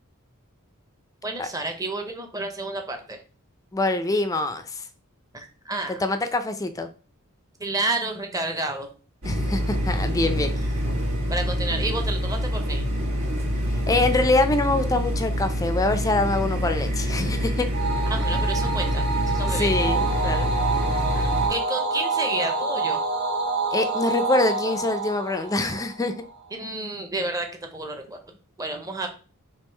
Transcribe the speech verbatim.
Bueno, Sara, aquí volvimos por la segunda parte. Volvimos. ¿Te Ah, tomaste el cafecito? claro, recargado. Bien, bien. Para continuar. ¿Y vos te lo tomaste por fin? Eh, en realidad a mí no me gusta mucho el café. Voy a ver si ahora me hago uno con leche. Ah, bueno, pero eso cuenta. Eso está muy bien. Sí, claro. ¿Y con quién seguía? ¿Tú o yo? Eh, no recuerdo quién hizo la última pregunta. Mm, de verdad que tampoco lo recuerdo. Bueno, vamos a